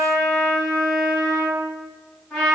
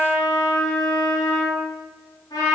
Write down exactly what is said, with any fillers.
(no speech)